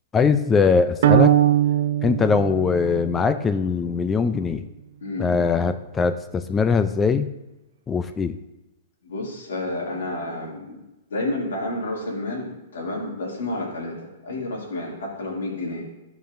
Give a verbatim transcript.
عايز آه، أسألك، أنت لو آه، معاك المليون جنيه، مم. آه، هت- هتستثمرها إزاي وفي إيه؟ بص، آه، انا دايما بعمل راس المال تمام، بقسمه على ثلاثة. اي راس مال حتى لو مية جنيه